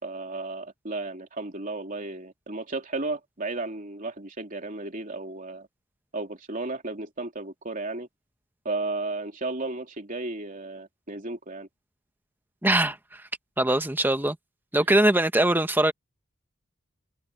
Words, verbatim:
فلا يعني الحمد لله والله الماتشات حلوة، بعيد عن الواحد بيشجع ريال مدريد أو أو برشلونة، احنا بنستمتع بالكورة يعني. فإن شاء الله الماتش الجاي آه، نهزمكم يعني. خلاص ان شاء الله، لو كده نبقى نتقابل ونتفرج.